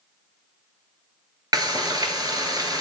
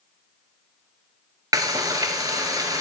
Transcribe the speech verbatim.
(no speech)